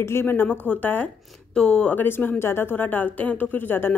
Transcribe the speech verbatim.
इडली में नमक होता है, तो अगर इसमें हम ज़्यादा थोड़ा डालते हैं तो फिर ज़्यादा